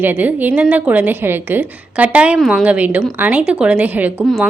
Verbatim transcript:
எந்தெந்த குழந்தைகளுக்கு கட்டாயம் வாங்க வேண்டும், அனைத்து குழந்தைகளுக்கும்